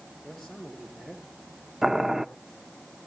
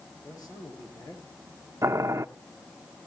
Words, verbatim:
There's some in there.